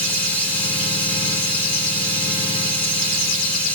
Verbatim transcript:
(no speech)